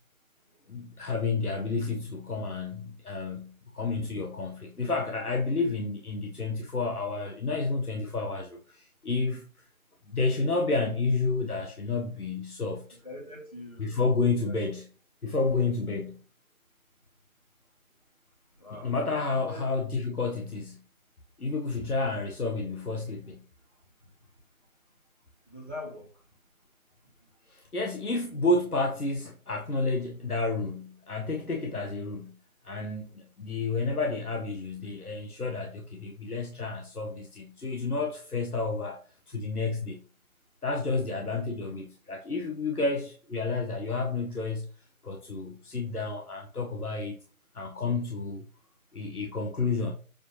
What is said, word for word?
having the ability to come and um, come into your conflict. In fact, I, I believe in in the twenty-four hour, not even twenty-four hours rule. If there should not be an issue that should not be solved before going to bed. Before going to bed, no Wow. matter how how difficult it is, you people should try and resolve it before sleeping. Does that work? Yes, if both parties acknowledge that rule and take take it as a rule, and the whenever they have issues, they ensure that okay, they, let's try and solve this thing, so it will not fester over to the next day. That's just the advantage of it. Like if you guys realize that you have no choice but to sit down and talk about it and come to a, a conclusion,